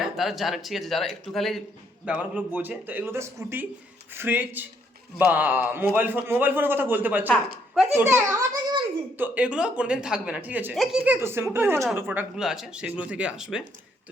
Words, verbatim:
তারা জানে, ঠিক আছে, যারা একটু খালি ব্যবহারগুলো বোঝে। তো এগুলোতে স্কুটি, ফ্রিজ বা মোবাইল ফোন, মোবাইল ফোনের কথা বলতে পারছি, তো এগুলো কোনোদিন থাকবে না, ঠিক আছে। তো সিম্পল যে ছোট প্রোডাক্টগুলো আছে সেগুলো থেকে আসবে। তো